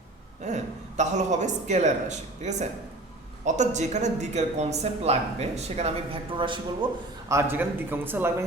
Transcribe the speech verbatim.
হ্যাঁ, তাহলে হবে স্কেলার রাশি। ঠিক আছে, অর্থাৎ যেখানে দিকের কনসেপ্ট লাগবে সেখানে আমি ভেক্টর রাশি বলবো, আর যেখানে দিক অংশ লাগবে